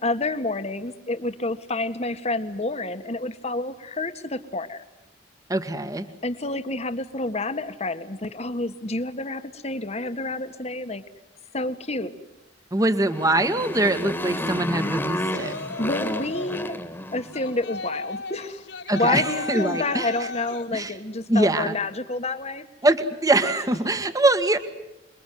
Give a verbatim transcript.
Other mornings, it would go find my friend Lauren and it would follow her to the corner. Okay. And so, like, we have this little rabbit friend. It was like, oh, is, do you have the rabbit today? Do I have the rabbit today? Like, so cute. Was it wild or it looked like someone had released it? Well, we assumed it was wild. Okay. Why we assumed like, that, I don't know. Like, it just felt yeah. more magical that way. Okay. Yeah. Well, you